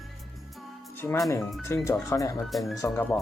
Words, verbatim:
ชิงม้าหนึ่งซึ่งโจทย์เขาเนี่ยมันเป็นทรงกระบอก